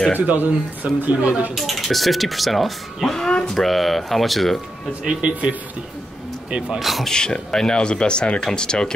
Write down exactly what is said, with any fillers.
Yeah. The two thousand seventeen edition. It's fifty percent off? What? Bruh, how much is it? It's eight eight fifty. eight five. Oh shit. Right now is the best time to come to Tokyo.